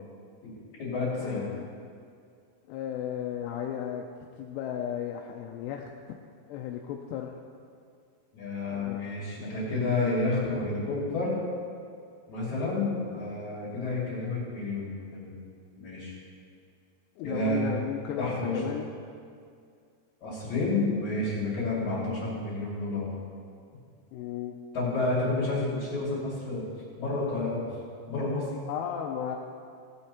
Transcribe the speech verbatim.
البلد تسعين. آه اكيد بقى، يعني يخت، هليكوبتر. آه ماشي، انا كده يخت وهليكوبتر مثلا. آه كده يمكن يبقى مليون. ماشي لو كده. قلنا ممكن راح قصر فوق كمان. قصرين، ماشي يبقى كده اربعتاشر مليون دولار. مم. طب طب مش عايز تشتري مثلا مصر بره القاهرة، بره مصر؟ اه ما